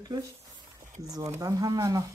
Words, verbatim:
So, und dann haben wir noch